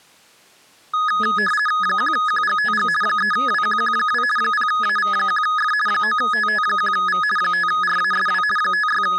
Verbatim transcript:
they just wanted to. Like, that's mm. just what you do. And when we first moved to Canada, my uncles ended up living in Michigan, and my, my dad preferred living